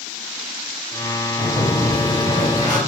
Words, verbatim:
(no speech)